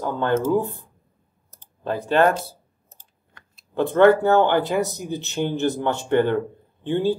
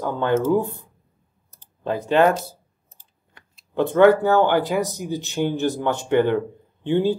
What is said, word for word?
on my roof like that. But right now I can see the changes much better. You need